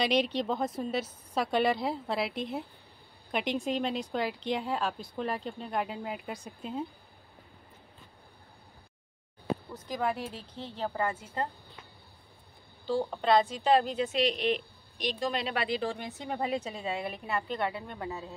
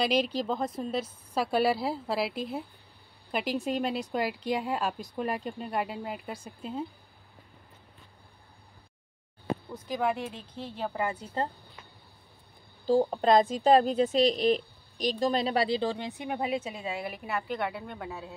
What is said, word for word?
पनीर की बहुत सुंदर सा कलर है, वैरायटी है। कटिंग से ही मैंने इसको ऐड किया है, आप इसको लाके अपने गार्डन में ऐड कर सकते हैं। उसके बाद ये देखिए ये अपराजिता। तो अपराजिता अभी जैसे ए, एक दो महीने बाद ये डोरमेंसी में भले चले जाएगा, लेकिन आपके गार्डन में बना रहेगा।